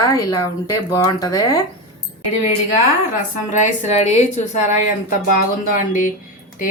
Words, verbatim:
ఇలా ఉంటే బాగుంటుంది. వేడివేడిగా రసం రైస్ రెడీ. చూసారా ఎంత బాగుందో అండి.